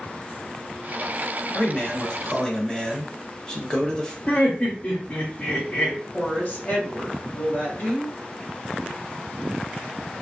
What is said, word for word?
Every man worth calling a man should go to the Horace Edward. Will that do?